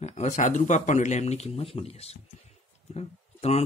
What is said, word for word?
सादरूप आपવાનું એટલે એમની કિંમત મળી જશે ત્રણ